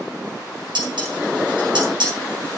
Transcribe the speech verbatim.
(no speech)